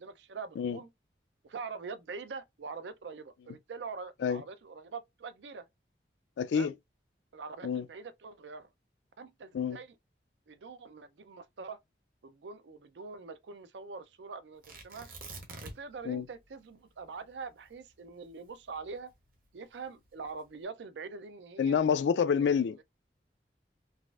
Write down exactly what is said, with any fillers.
قدامك الشارع بالطول وفي عربيات بعيده وعربيات قريبه، فبالتالي العربيات القريبه بتبقى كبيره اكيد، العربيات البعيده بتبقى صغيره. انت ازاي بدون ما تجيب مسطره وبدون ما تكون مصور الصوره قبل ما ترسمها بتقدر ان انت تظبط ابعادها بحيث ان اللي يبص عليها يفهم العربيات البعيده دي ان هي انها مظبوطه بالملي.